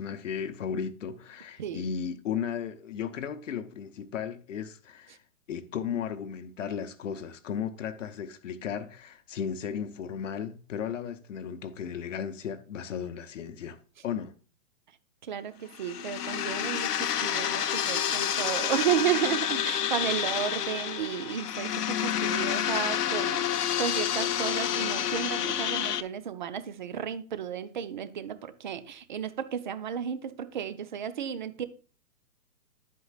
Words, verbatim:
personaje favorito. Sí, Y una, yo creo que lo principal es eh, cómo argumentar las cosas, cómo tratas de explicar sin ser informal, pero a la vez tener un toque de elegancia basado en la ciencia, ¿o no? claro que sí, pero también hay muchos que vienen súper con todo, con el orden y, y son súper fastidiosas con, con ciertas cosas y no entiendo esas emociones humanas y soy re imprudente y no entiendo por qué. Y no es porque sea mala gente, es porque yo soy así y no entiendo.